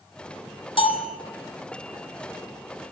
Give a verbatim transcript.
(no speech)